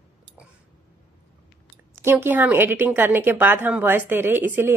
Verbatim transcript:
क्योंकि हम एडिटिंग करने के बाद हम वॉइस दे रहे, इसीलिए